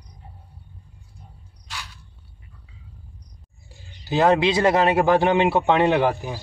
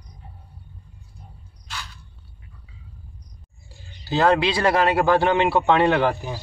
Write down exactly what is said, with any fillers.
तो यार बीज लगाने के बाद ना हम इनको पानी लगाते हैं।